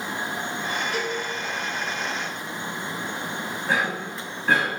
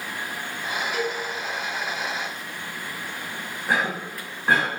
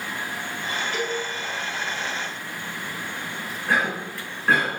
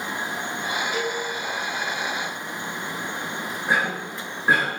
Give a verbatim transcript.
(no speech)